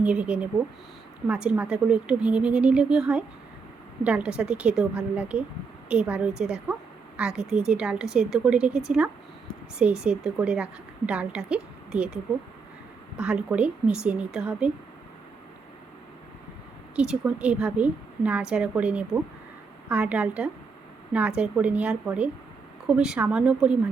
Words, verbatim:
ভেঙে ভেঙে নেব। মাছের মাথাগুলো একটু ভেঙে ভেঙে নিলে কি হয়, ডালটার সাথে খেতেও ভালো লাগে। এবার ওই যে দেখো আগে থেকে যে ডালটা সেদ্ধ করে রেখেছিলাম সেই সেদ্ধ করে রাখা ডালটাকে দিয়ে দেব। ভালো করে মিশিয়ে নিতে হবে। কিছুক্ষণ এভাবেই নাড়াচাড়া করে নেব। আর ডালটা নাড়াচাড়া করে নেওয়ার পরে খুবই সামান্য পরিমাণে